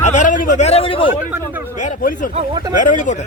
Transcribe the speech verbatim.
വേറെ വഴി പോ വേറെ വഴി പോ വേറെ പോലീസ് വേറെ വഴി പോട്ടെ.